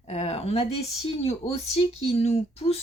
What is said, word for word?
Euh, on a des signes aussi qui nous poussent